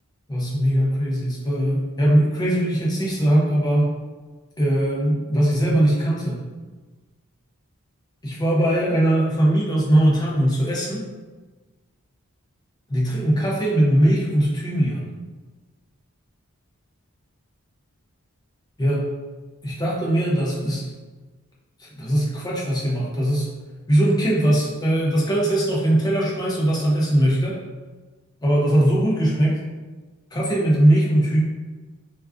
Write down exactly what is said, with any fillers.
Was mega crazy ist. Äh, ja, crazy will ich jetzt nicht sagen, aber ähm, was ich selber nicht kannte. Ich war bei einer Familie aus Mauretanien zu essen. Die trinken Kaffee mit Milch und Thymian. Ja, ich dachte mir, das ist, das ist Quatsch, was ihr macht. Das ist wie so ein Kind, was äh, das ganze Essen auf den Teller schmeißt und das dann essen möchte. Aber das hat so gut geschmeckt. Kaffee mit Milch und Thymian.